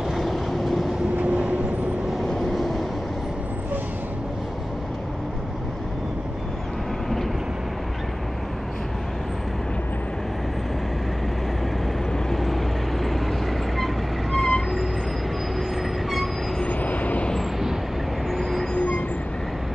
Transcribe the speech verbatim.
(no speech)